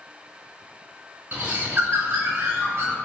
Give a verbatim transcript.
(no speech)